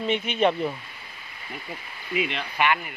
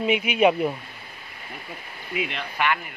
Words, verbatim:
มีที่เหยียบอยู่มันก็นี่เนี่ยซานนี่